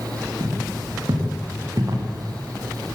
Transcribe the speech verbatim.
(no speech)